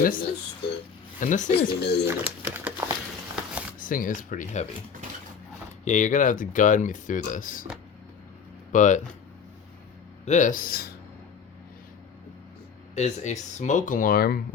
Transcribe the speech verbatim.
This thing, and this thing is this thing is pretty heavy. Yeah, you're gonna have to guide me through this, but this is a smoke alarm.